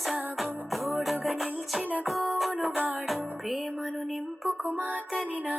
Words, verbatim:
సాగు తోడుగా నిల్చిన గోవును వాడు ప్రేమను నింపుకు మాతని నా